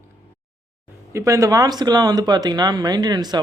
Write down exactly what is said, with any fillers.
இப்போ இந்த வார்ம்ஸுக்கெல்லாம் வந்து பார்த்திங்கன்னா மெயின்டெனன்ஸ்